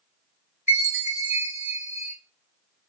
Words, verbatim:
(no speech)